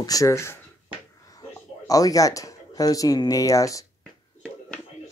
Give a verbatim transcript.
All we got Jose Nunez.